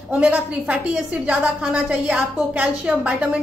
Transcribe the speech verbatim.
omega three fatty acid ज्यादा खाना चाहिए आपको, कैल्शियम, विटामिन